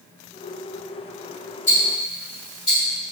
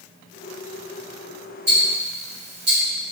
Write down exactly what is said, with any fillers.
(no speech)